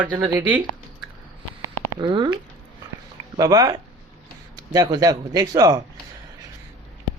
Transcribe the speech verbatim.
জন্য রেডি। হুম বাবা দেখো দেখো দেখছো